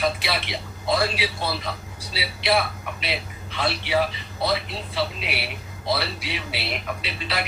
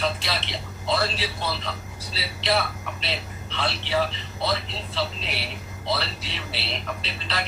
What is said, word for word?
साथ क्या किया, औरंगजेब कौन था, उसने क्या अपने हाल किया, और इन सब ने औरंगजेब ने अपने पिता